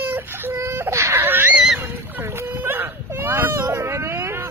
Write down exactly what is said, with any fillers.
Once already.